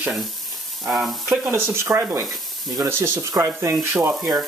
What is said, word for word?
Um, click on the subscribe link. You're going to see a subscribe thing show up here.